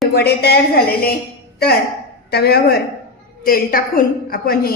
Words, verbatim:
वडे तयार झालेले, तर तव्यावर तेल टाकून आपण हे